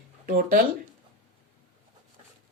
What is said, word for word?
total